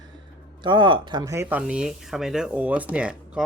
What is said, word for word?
ก็ทำให้ตอนนี้ Commander Oz เนี่ยก็